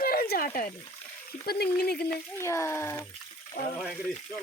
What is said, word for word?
ചാട്ടമായിരുന്നു. ഇപ്പൊ ഇങ്ങനെ നിൽക്കുന്നത്